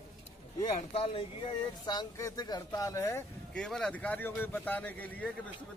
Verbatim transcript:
ये हड़ताल नहीं किया, एक सांकेतिक हड़ताल है केवल अधिकारियों को बताने के लिए कि विश्वविद्यालय